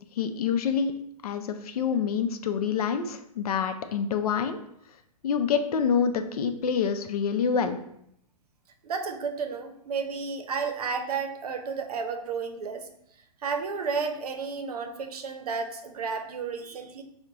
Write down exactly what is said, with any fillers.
He usually has a few main storylines that intertwine. You get to know the key players really well. That's a good to know. Maybe I'll add that uh, to the ever growing list. Have you read any non-fiction that's grabbed you recently?